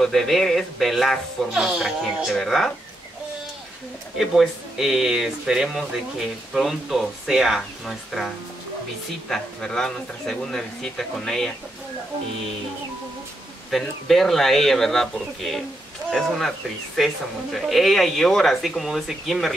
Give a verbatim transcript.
deber es velar por nuestra gente, ¿verdad? Y pues eh, esperemos de que pronto sea nuestra visita, ¿verdad? Nuestra segunda visita con ella y ten, verla a ella, ¿verdad? Porque es una tristeza mucho. Ella llora, así como dice Kimberly.